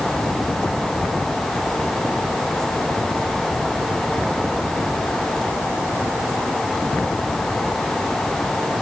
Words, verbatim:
(no speech)